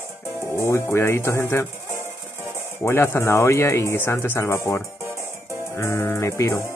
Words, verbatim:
Uy, cuidadito, gente. Huele a zanahoria y guisantes al vapor. Mm, me piro.